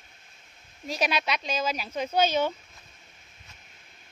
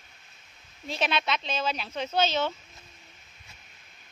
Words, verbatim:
นี่ก็น่าตัดเลยวันอย่างสวยๆอยู่